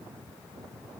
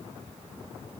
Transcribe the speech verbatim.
(no speech)